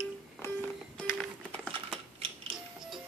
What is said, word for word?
(no speech)